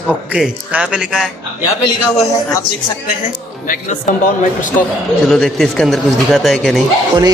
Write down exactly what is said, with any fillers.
Okay, कहाँ पे लिखा है? यहाँ पे लिखा हुआ है, आप देख सकते हैं मैग्नस कंपाउंड माइक्रोस्कोप। चलो देखते हैं इसके अंदर कुछ दिखाता है क्या नहीं।